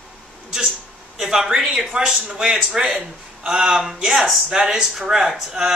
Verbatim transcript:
just, if I'm reading your question the way it's written, um, yes, that is correct. Uh,